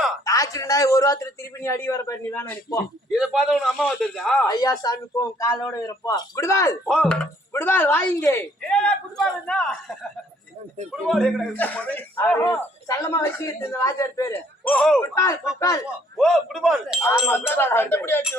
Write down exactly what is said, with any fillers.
Accident ஆகி ஒரு வாரத்துல திருப்பி நீ அடி வர பாரு. நீ வேணா நீ போ. இத பார்த்தா உன் அம்மாவா தெரியுதா? ஐயா சாமி போ, காலோட இருப்போ. குட்பால் போ, குட்பால் வாங்க. ஏடா குட்பால் என்ன குட்பால் எங்கடா? சல்லமா வச்சிட்டு இந்த ராஜார் பேரு. ஓஹோ குட்பால், குட்பால். ஓ குட்பால். ஆமா குட்பால். அந்த